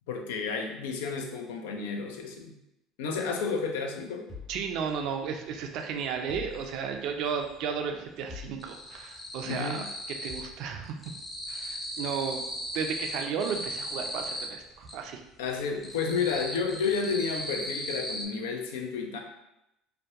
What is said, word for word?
porque hay misiones con compañeros y así. No sé, ¿has jugado G T A cinco? Sí, no, no, no, es, es- está genial, ¿eh? O sea, yo, yo, yo adoro el G T A cinco. O sea, Ujú. ¿qué te gusta? No, desde que salió lo empecé a jugar, para ser honesto, así. Así, pues mira, yo, yo ya tenía un perfil que era como nivel ciento y tal.